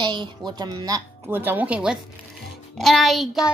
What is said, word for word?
which I'm not, which I'm okay with, and I got